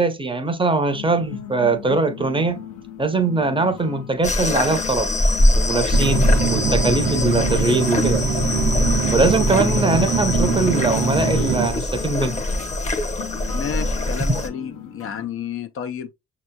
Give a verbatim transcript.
أساسي. يعني مثلا لو هنشتغل في التجارة الإلكترونية لازم نعرف المنتجات اللي عليها الطلب، المنافسين والتكاليف التشغيل وكده، ولازم كمان نفهم سلوك العملاء اللي هنستفيد منهم. ماشي، كلام سليم. يعني طيب